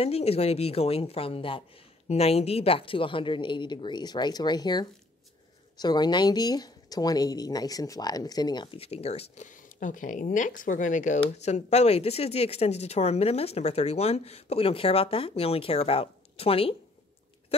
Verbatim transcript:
Bending is going to be going from that ninety back to one hundred eighty degrees, right? So right here, so we're going ninety to one eighty, nice and flat. I'm extending out these fingers. Okay, next we're going to go, so by the way, this is the extended Datura Minimus, number thirty-one, but we don't care about that. We only care about twenty,